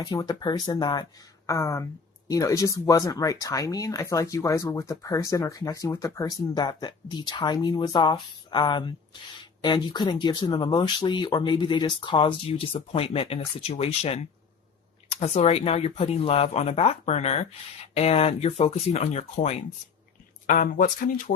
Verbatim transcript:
with the person that, um, you know, it just wasn't right timing. I feel like you guys were with the person or connecting with the person that the, the timing was off, um, and you couldn't give to them emotionally, or maybe they just caused you disappointment in a situation. And so right now you're putting love on a back burner and you're focusing on your coins. Um, what's coming towards